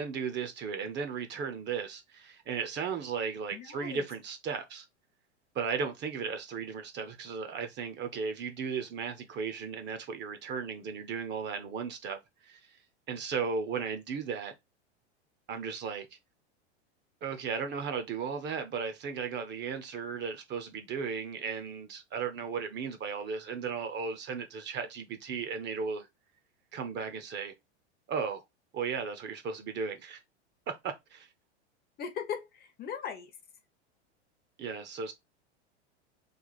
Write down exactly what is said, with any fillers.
then do this to it, and then return this. And it sounds like like three Nice. different steps, but I don't think of it as three different steps because I think, okay, if you do this math equation and that's what you're returning, then you're doing all that in one step. And so when I do that, I'm just like, okay, I don't know how to do all that, but I think I got the answer that it's supposed to be doing, and I don't know what it means by all this. And then I'll, I'll send it to ChatGPT, and it'll come back and say, oh, well, yeah, that's what you're supposed to be doing. Nice. Yeah, so